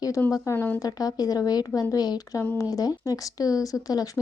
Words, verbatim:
ಇದು ತುಂಬಾ ಕಾಣುವಂತ ಟಾಪ್ ಇದರ ವೇಟ್ ಬಂದು ಏಟ್ ಗ್ರಾಮ್ ಇದೆ. ನೆಕ್ಸ್ಟ್ ಸುತ್ತ ಲಕ್ಷ್ಮಿ